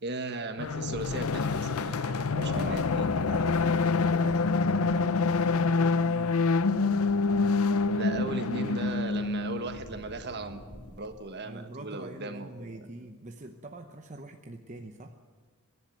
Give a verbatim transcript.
يا مات الثلاثيه كانت مش لا اول اتنين ده لما اول واحد لما دخل على مراته ولقاها مراته مقتوله وعياله كانوا قدامه. ميتين، بس طبعا كان اشهر واحد كان التاني صح؟